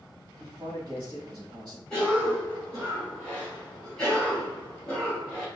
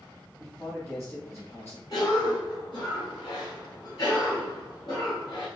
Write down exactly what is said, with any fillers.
He fought against it as a possible.